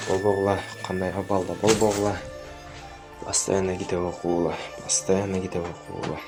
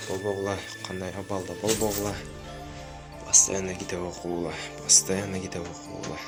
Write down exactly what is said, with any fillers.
Болбогула, кандай абалда болбогула. Постоянно кетип окуула, постоянно кетип окуула.